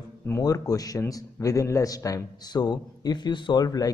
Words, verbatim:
more questions within less time. So if you solve like